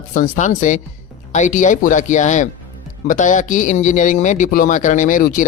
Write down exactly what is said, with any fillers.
संस्थान से I T I पूरा किया है। बताया कि इंजीनियरिंग में डिप्लोमा करने में रुचि